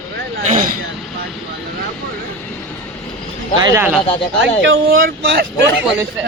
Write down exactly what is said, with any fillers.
काय झालं?